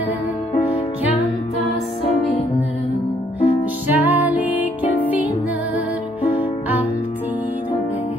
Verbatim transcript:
kanta som minnen, för kärleken finner alltid en väg.